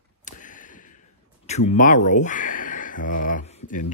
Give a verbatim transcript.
Tomorrow, uh, in